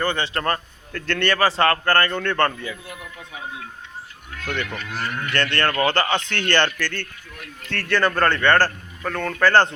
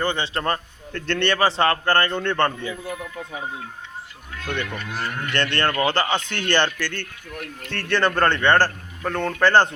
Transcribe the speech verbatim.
ਉਹ ਸਿਸਟਮ ਆ ਤੇ ਜਿੰਨੀ ਆਪਾਂ ਸਾਫ਼ ਕਰਾਂਗੇ ਉਨੀ ਬਣਦੀ ਹੈ। ਸੋ ਦੇਖੋ ਜਿੰਦ ਜਾਨ ਬਹੁਤ ਆ। अस्सी हज़ार रुपये की तीजे नंबर वाली वैड़ बलून पहला